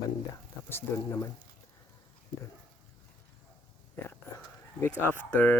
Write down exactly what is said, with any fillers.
banda. Tapos doon naman. Doon. Yeah. Week after,